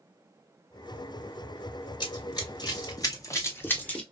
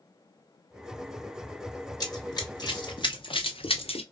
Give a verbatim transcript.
(no speech)